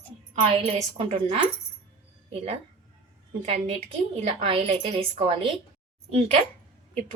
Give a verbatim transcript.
Oil వేసుకుంటున్నా. ఇలా ఇంకా అన్నిటికీ ఇలా ఆయిల్ అయితే వేసుకోవాలి. ఇంకా